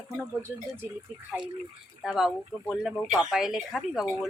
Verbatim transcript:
এখনো পর্যন্ত জিলিপি খাইনি। তা বাবুকে বললাম, বাবু পাপা এলে খাবি? বাবু বলল